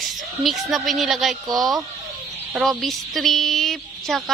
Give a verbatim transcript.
Mix na po inilagay ko. Roby strip, tsaka